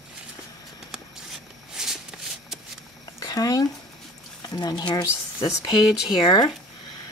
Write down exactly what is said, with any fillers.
Okay, and then here's this page here.